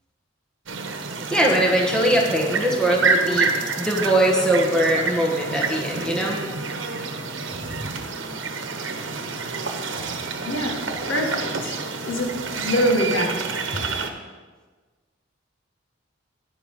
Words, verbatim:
Yeah, when eventually a place in this world will be the voiceover moment at the end, you know? Yeah, perfect. This is literally that.